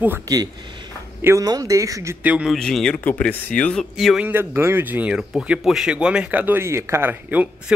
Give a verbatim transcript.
Por quê? Eu não deixo de ter o meu dinheiro que eu preciso e eu ainda ganho dinheiro. Porque, pô, chegou a mercadoria. Cara, eu, se eu